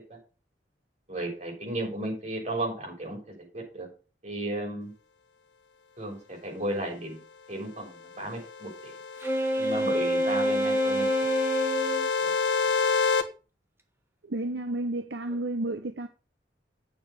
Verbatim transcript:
Với cái kinh nghiệm của mình thì trong vòng tám tiếng không thể giải quyết được, thì, ờm, thường sẽ phải ngồi lại đến thêm khoảng ba mươi phút, một tiếng nhưng mà mới vào nhanh nhanh của mình. Bên nhà mình thì càng người mới thì càng